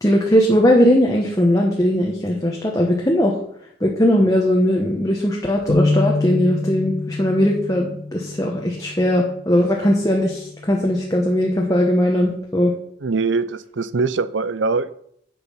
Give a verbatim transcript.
Die Location, wobei wir reden ja eigentlich von dem Land, wir reden ja eigentlich gar nicht von der Stadt, aber wir können auch, wir können auch mehr so in Richtung Stadt oder Staat gehen, je nachdem. Ich meine, Amerika, das ist ja auch echt schwer. Also da kannst du ja nicht, du kannst ja nicht ganz Amerika verallgemeinern. So. Nee, das, das nicht, aber ja,